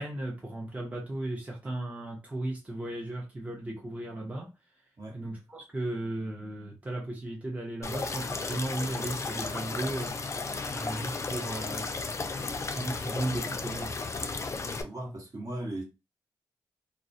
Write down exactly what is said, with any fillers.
pour remplir le bateau et certains touristes voyageurs qui veulent découvrir là-bas. Et Ouais. donc je pense que tu as la possibilité d'aller là-bas sans forcément oui, aller sur des tableaux euh, juste pour, euh, juste pour rendre des photos. Ouais, je vois, parce que moi, les